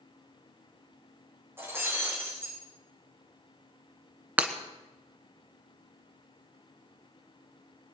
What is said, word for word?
(no speech)